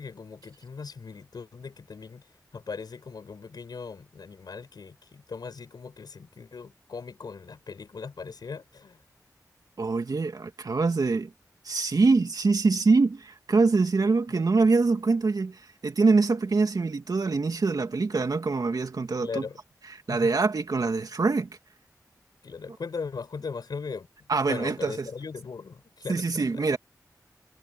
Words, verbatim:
que como que tiene una similitud de que también aparece como que un pequeño animal que, que toma así como que el sentido cómico en las películas parecidas. Oye, acabas de... Sí, sí, sí, sí. Acabas de decir algo que no me había dado cuenta. Oye, eh, tienen esa pequeña similitud al inicio de la película, ¿no? Como me habías contado tú. Claro. La de App y con la de Shrek. Claro, cuéntame más, cuéntame más, creo que, Ah, bueno, bueno, el entonces... desarrollo de burro, Sí, claro, sí, sí. claro, Mira.